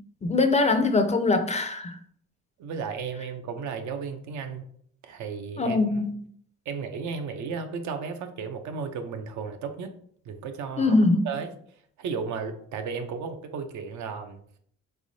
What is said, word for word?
Bên Bảo Lãnh thì vào công lập. Với lại em em cũng là giáo viên tiếng Anh thì Ồ. em em nghĩ nha, em nghĩ ờ, cứ cho bé phát triển một cái môi trường bình thường là tốt nhất, đừng có cho Ừ. học quốc tế. Ví dụ mà tại vì em cũng có một cái câu chuyện là